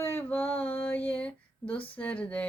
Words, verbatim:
Впливає до сердець.